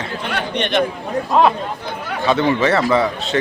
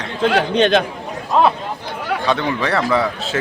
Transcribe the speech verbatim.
খাদেমুল ভাই, আমরা